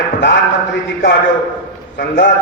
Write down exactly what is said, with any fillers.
प्रधानमंत्री जी का जो संघर्ष